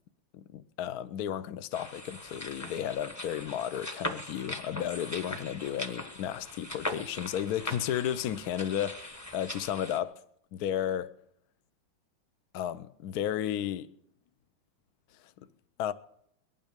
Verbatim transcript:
um, they weren't going to stop it completely. They had a very moderate kind of view about it. They weren't going to do any mass deportations. Like the Conservatives in Canada, uh, to sum it up, they're um, very uh,